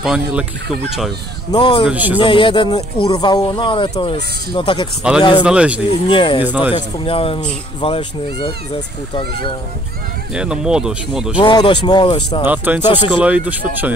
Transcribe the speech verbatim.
Pan lekkich obyczajów. No, nie jeden urwał, no ale to jest, no tak jak wspomniałem... Ale nie znaleźli. Nie, nie znaleźli. Tak jak wspomniałem, waleczny zespół, także... Nie no, młodość, młodość. Młodość, młodość, tak. A tańce z kolei doświadczenie.